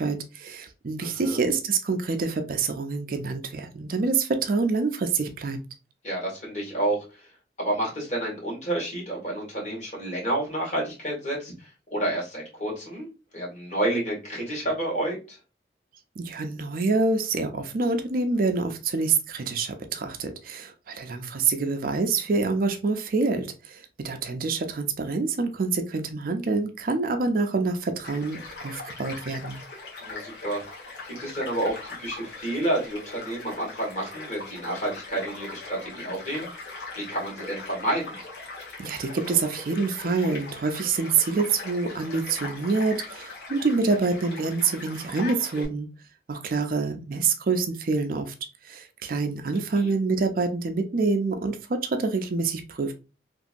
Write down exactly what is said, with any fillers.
Wichtig ist, dass konkrete Verbesserungen genannt werden, damit das Vertrauen langfristig bleibt. Ja, das finde ich auch. Aber macht es denn einen Unterschied, ob ein Unternehmen schon länger auf Nachhaltigkeit setzt oder erst seit kurzem? Werden Neulinge kritischer beäugt? Ja, neue, sehr offene Unternehmen werden oft zunächst kritischer betrachtet, weil der langfristige Beweis für ihr Engagement fehlt. Mit authentischer Transparenz und konsequentem Handeln kann aber nach und nach Vertrauen aufgebaut werden. Ja, super. Gibt es denn aber auch typische Fehler, die Unternehmen am Anfang machen, wenn sie Nachhaltigkeit in ihre Strategie aufnehmen? Wie kann man sie denn vermeiden? Ja, die gibt es auf jeden Fall. Und häufig sind Ziele zu ambitioniert und die Mitarbeitenden werden zu wenig einbezogen. Auch klare Messgrößen fehlen oft. Klein Mhm. anfangen, Mitarbeitende mitnehmen und Fortschritte regelmäßig prüfen.